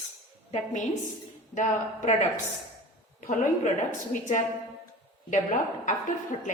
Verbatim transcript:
That means the products, following products which are developed after fertilization